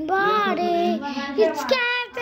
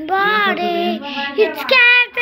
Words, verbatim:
Body, it's cat.